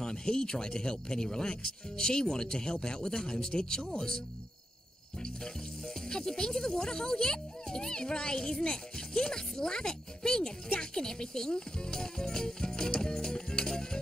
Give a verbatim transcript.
time he tried to help Penny relax, she wanted to help out with the homestead chores. Have you been to the waterhole yet? It's great, isn't it? You must love it, being a duck and everything.